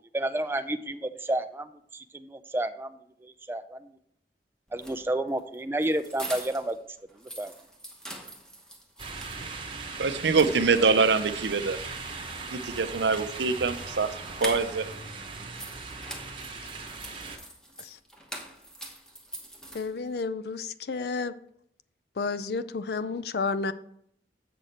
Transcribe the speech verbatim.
به نظرم امیر توی این بازی شهروند بود، سیت نه شهروند بود، یک شهروند بود. از مجتبی مافیایی نگرفتم برگردم و گوش بدم. بفرمایید. باید میگفتیم به دلارم به کی بده. این تیکتون رو گفتی یکم سخت باعثه. ببین امروز که بازی رو تو همون چهار